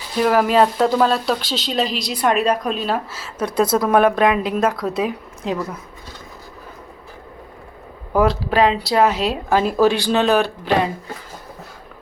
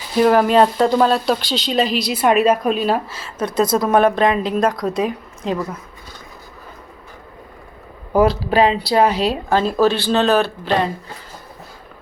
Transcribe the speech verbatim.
हे बघा, मी आत्ता तुम्हाला तक्षशिला ही जी साडी दाखवली ना, तर त्याचं तुम्हाला ब्रँडिंग दाखवते. हे बघा, अर्थ ब्रँडचे आहे आणि ओरिजिनल अर्थ ब्रँड.